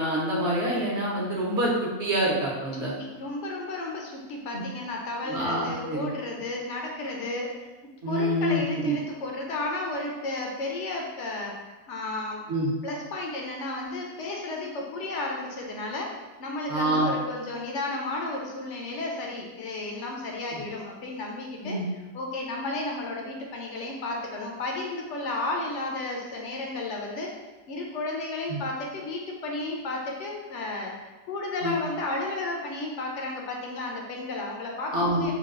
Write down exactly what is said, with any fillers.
அந்த மாரியா? இல்லன்னா வந்து ரொம்ப குட்டியா இருக்கா குழந்த? சுட்டி. ரொம்ப ரொம்ப ரொம்ப சுட்டி பார்த்தீங்கன்னா, ஆ தவழ்றது, சரி. ஓடுறது, நடக்கிறது, பொருட்கள ம். இழுத்து புரியுது. இழுத்து போடுறது. ஆனா ஒரு பெ பெரிய ப ஆ ம். ப்ளஸ் பாயிண்ட் என்னன்னா வந்து பேசுறது இப்ப புரிய ஆரம்பிச்சதுனால, நம்மளுக்கு அந்த ஆ. ஒரு கொஞ்சம் நிதானமான ஒரு சூழ்நிலையில சரி, இது எல்லாம் ம். சரியாகிவிடும் அப்படின்னு நம்பிக்கிட்டு, ம். ஓகே நம்மளே நம்மளோட வீட்டு பணிகளையும் பார்த்துக்கணும். பகிர்ந்து கொள்ள ஆள் இல்லாத ச நேரங்கள்ல வந்து இரு குழந்தைகளையும் ம். பார்த்துட்டு, வீட்டு பணியையும் பார்த்துட்டு, அ கூடுதலா ஆ. வந்து அலுவலக பணியையும் பார்க்குறாங்க பார்த்தீங்களா, அந்த பெண்கள். அவங்கள ஆமா. பார்க்கும்போது